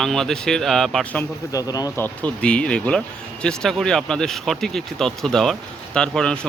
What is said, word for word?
বাংলাদেশের পাট সম্পর্কে যতটা আমরা তথ্য দিই রেগুলার, চেষ্টা করি আপনাদের সঠিক একটি তথ্য দেওয়ার। তারপরে